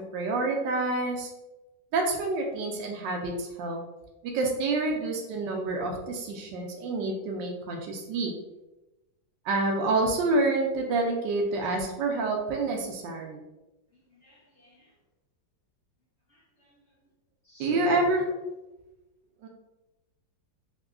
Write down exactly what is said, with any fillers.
prioritize. That's when routines and habits help because they reduce the number of decisions I need to make consciously. I've also learned to delegate to ask for help when necessary. Do you ever